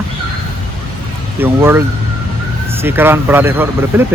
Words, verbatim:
yung World Sikaran Brotherhood of the Philippines